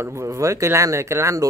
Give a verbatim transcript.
Với cây lan này, cây lan đột